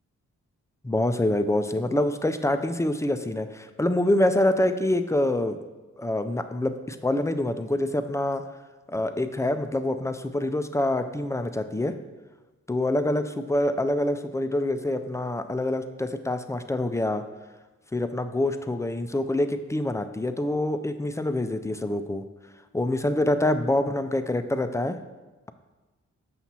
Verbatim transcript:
बहुत सही भाई, बहुत सही। मतलब उसका स्टार्टिंग से ही उसी का सीन है। मतलब मूवी में ऐसा रहता है कि एक अ, अ, ना- मतलब स्पॉइलर नहीं दूंगा तुमको। जैसे अपना अ, एक है, मतलब वो अपना सुपर हीरोज का टीम बनाना चाहती है। तो वो अलग अलग सुपर अलग अलग सुपर हीरो, जैसे अपना अलग अलग, जैसे टास्क मास्टर हो गया, फिर अपना गोश्त हो गई, इन सबको को लेके एक टीम बनाती है। तो वो एक मिशन पे भेज देती है सबों को। वो मिशन पे रहता है, बॉब नाम का एक करेक्टर रहता है।